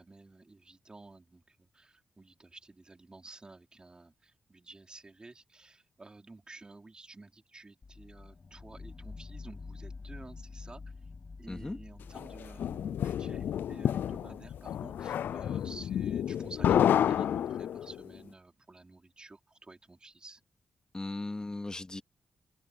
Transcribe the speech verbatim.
jamais euh, évident, hein, donc euh, oui, d'acheter des aliments sains avec un budget serré. Heu, donc heu, oui, tu m'as dit que tu étais, heu, toi et ton fils, donc vous êtes deux, hein, c'est ça? Mmh. Et en termes de, heu, budget et heu, hebdomadaire, pardon, heu, c'est tu penses à combien à peu près par semaine, heu, pour la nourriture pour toi et ton fils? Mmh, je